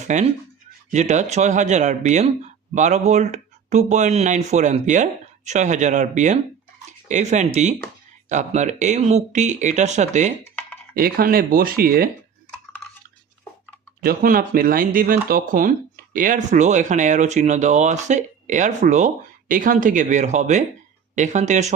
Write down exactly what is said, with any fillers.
Fan, যেটা ছয় হাজার আরপিএম, বারো volt, two point nine four ampere, ছয় হাজার আরপিএম। এই ফ্যানটি আপনার এই মুখটি এটার সাথে এখানে বসিয়ে যখন আপনি লাইন দিবেন তখন এয়ার ফ্লো, এখানে এয়ারো চিহ্ন দেওয়া আছে, এয়ার ফ্লো এখান থেকে বের হবে, এখান থেকে